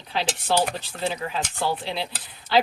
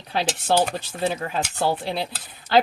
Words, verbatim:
kind of salt, which the vinegar has salt in it. I